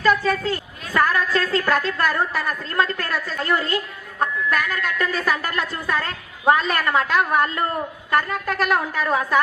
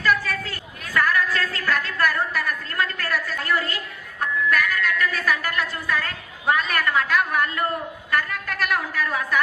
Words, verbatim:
వచ్చేసి సార్ వచ్చేసి ప్రదీప్ గారు తన శ్రీమతి పేరు వచ్చేసి మయూరి బ్యానర్ కట్టుంది సెంటర్ లో చూసారే వాళ్ళే అన్నమాట. వాళ్ళు కర్ణాటకలో ఉంటారు. ఆ